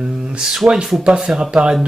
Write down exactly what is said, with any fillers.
Soit il ne faut pas faire apparaître